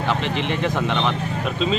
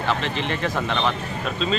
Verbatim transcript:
आपल्या जिल्ह्याच्या संदर्भात तर तुम्ही